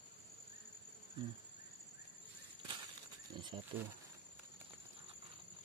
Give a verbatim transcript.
hmm. Ini satu.